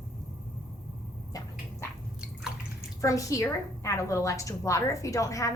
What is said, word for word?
Now, that. From here, add a little extra water if you don't have